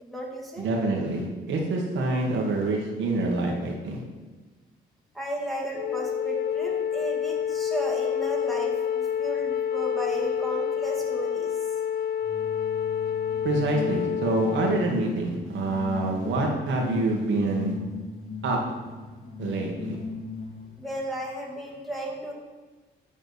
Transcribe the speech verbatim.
Definitely. It's a sign of a rich inner life, I think. I like that perspective, a rich uh, inner life fueled uh, by countless stories. Precisely. So, other than reading, uh, what have you been up lately? Well, I have been trying to